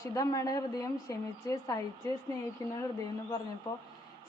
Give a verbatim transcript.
രക്ഷിതമ്മയുടെ ഹൃദയം ക്ഷമിച്ച് സഹിച്ച് സ്നേഹിക്കുന്ന ഹൃദയം എന്ന് പറഞ്ഞപ്പോൾ